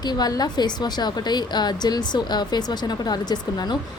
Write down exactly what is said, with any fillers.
వల్ల face wash ఒకటి gels face wash అని ఒకటి ఆర్డర్ చేసుకున్నాను.